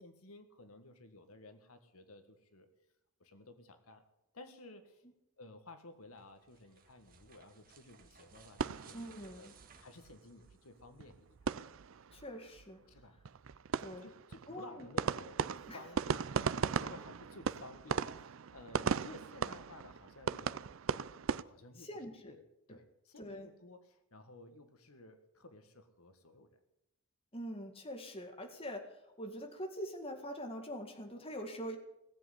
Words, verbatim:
现金可能就是有的人他觉得就是我什么都不想干，但是，呃，话说回来啊，就是你看你如果要是出去旅行的话，嗯，还是现金你是最方便的。确实。是吧？对。就不老人那种方便，最方便。呃，因为现代化的好像好像限制，对，限制多，然后又不是特别适合所有人。嗯，确实，而且我觉得科技现在发展到这种程度，它有时候